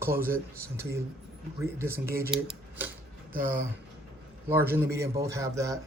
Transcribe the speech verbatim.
close it until you re disengage it. The large and the medium both have that.